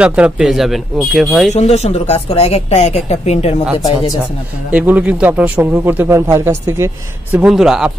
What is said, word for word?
আপনারা পেয়ে যাবেন। ওকে ভাই, সুন্দর সুন্দর কাজ করা এক একটা এক একটা প্রিন্টের মধ্যে পেয়ে যাচ্ছেন আপনারা। এগুলো কিন্তু আপনারা সংগ্রহ করতে পারেন ভাইয়ের কাছ থেকে। বন্ধুরা